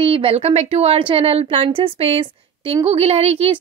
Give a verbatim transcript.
Welcome back to our channel plants space. Tinku गिलहरी की